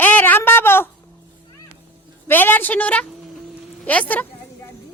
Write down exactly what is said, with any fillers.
ఏ రాంబాబు వేలాడ్చి నువ్వురా వేస్తారా